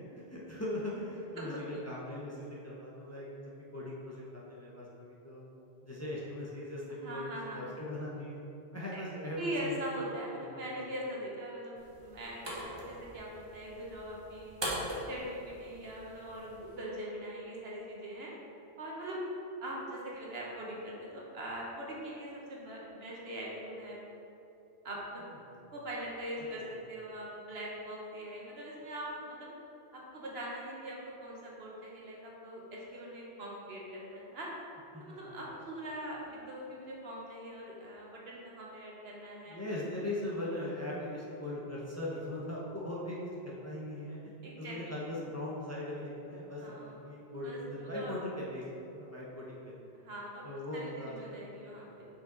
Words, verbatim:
Musik rekaman musik rekaman तो मैं जब भी कोडिंग प्रोजेक्ट आते हैं मेरे पास कभी तो जैसे एचटीएमएल सीएसएस से हाँ, कोई हाँ, मुझे हाँ। वेबसाइट बनानी है, मैं बस एक्चुअली एमवीसी ऐसा होता है मतलब मैंने भी ऐसा देखा है मतलब मैं मतलब जैसे क्या बोलते हैं एक तो जो आपकी चैट जीपीटी या मतलब और गूगल जेमिनी ये सारी चीज़ें हैं और मतलब आप जैसे कि बताया आप कोडिंग करते हैं तो अ, कोडिंग के लिए सबसे ब बेस्ट एआई टूल है आप मतलब कोपायलट का यूज़ कर सकते हो आप ब्लैक बॉक्स एआई मतलब इसमें आप मतलब आपको बताना है कि आपको कौन-सा कोड चाहिए लाइक आपको एचटीएमएल में एक फॉर्म क्रिएट करना है, हाँ? तो मतलब आप पूरा लिख दोगे कि मुझे फॉर्म चाहिए और अ, बटन कहाँ पे ऐड करना है। Yes there is one application called cursor उसमें तो आपको और भी कुछ करना ही नहीं है। उसमें एग्ज़ैक्टली खाली बस प्रॉम्प्ट साइड में लिखना है बस हाँ, इतना ही कोड के बस अंदर मतलब वाइट आप कोडर कहते हैं इसे, तो मैं वाइट कोडिंग कहता हूँ। हाँ, आप तो वो आसानी से मतलब भी हो आसान है। जाएगी वहाँ पे।